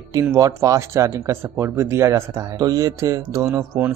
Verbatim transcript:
Eighteen watt fast charging का support भी दिया जा सकता है। तो ये थे दोनों फोन